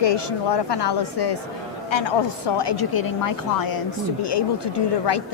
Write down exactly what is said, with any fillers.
a lot of analysis, and also educating my clients mm. to be able to do the right